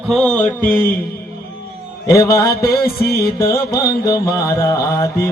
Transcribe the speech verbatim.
ખોટી એવા દેશી દબંગ મારા